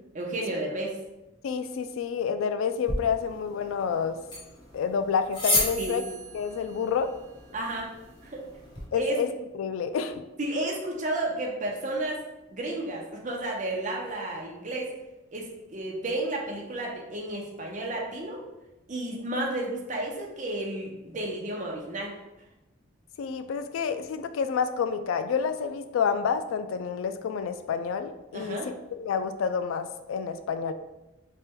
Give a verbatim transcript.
Eugenio Derbez. Sí, sí, sí, Derbez siempre hace muy buenos eh, doblajes. También en Shrek, Sí. que es el burro, Ajá. es, es Es, increíble. sí, he escuchado que personas gringas, o sea, del habla inglés, es, eh, ven la película de- en español latino y más les gusta eso que el del idioma original. Sí, pues es que siento que es más cómica. Yo las he visto ambas, tanto en inglés como en español, y Ajá. siempre me ha gustado más en español.